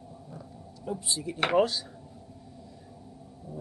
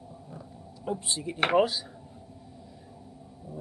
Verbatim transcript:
Ups, hier geht nicht raus.